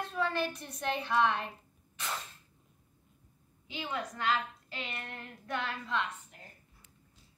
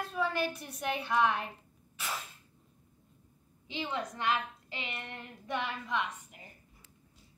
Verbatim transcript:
just wanted to say hi. He was not uh, the imposter.